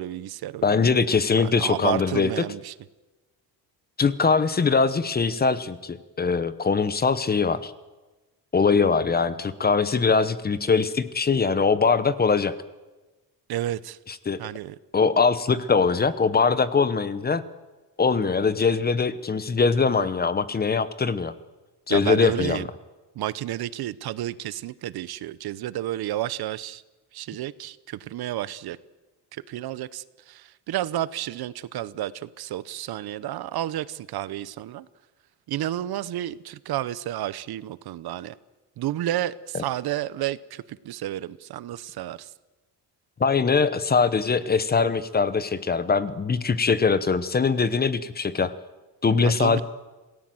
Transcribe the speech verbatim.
bilgisayar oyunu. Bence de kesinlikle Yani çok underrated. abartılmayan bir şey. Türk kahvesi birazcık şeysel çünkü. Ee, konumsal şeyi var. Olayı var yani. Türk kahvesi birazcık ritüelistik bir şey yani. O bardak olacak. Evet. İşte Yani o alslık da olacak. O bardak olmayınca olmuyor. Ya da cezvede kimisi cezve manyağı. Makineye yaptırmıyor. ya Cezvede ben yapacağım öyleyim. ben. Makinedeki tadı kesinlikle değişiyor. Cezve de böyle yavaş yavaş pişecek, köpürmeye başlayacak. Köpüğünü alacaksın. Biraz daha pişireceksin, çok az daha, çok kısa, otuz saniye daha alacaksın kahveyi sonra. İnanılmaz bir Türk kahvesi aşığıyım o konuda hani. Duble, sade ve köpüklü severim. Sen nasıl seversin? Aynı, sadece eser miktarda şeker. Ben bir küp şeker atıyorum. Senin dediğine bir küp şeker. Duble Ha, duble. sade